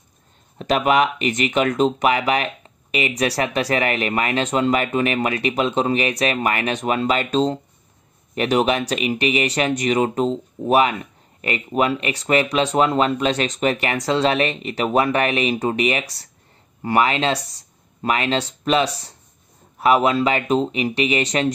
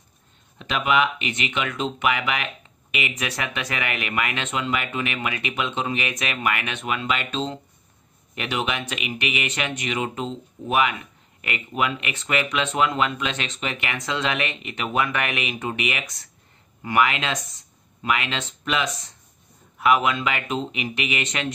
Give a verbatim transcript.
आता पहा is equal to pi by eight जशा तसे राहिले, मायनस वन बाय टू ने मल्टिपल करून घ्यायचं आहे, मायनस वन बाय टू या दोघांचं इंटिग्रेशन झिरो टू वन, एक one x square plus one, one plus x square cancel झाले, इथं वन राहिले into D x minus minus plus हा वन बाय टू इंटिग्रेशन